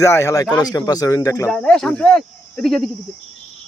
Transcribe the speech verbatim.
যাই হালাই কলেজ ক্যাম্পাসে রইন দেখলাম এদিকে এদিকে এদিকে